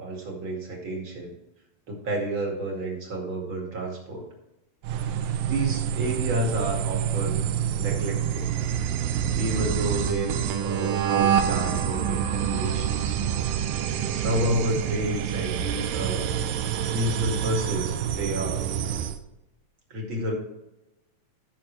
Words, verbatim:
also brings attention to peri-urban and suburban transport. These areas are often neglected, even though their uh, routes are flooded with conditions. Suburban trains and uh, diesel buses, they are critical